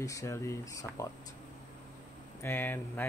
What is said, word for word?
officially support. And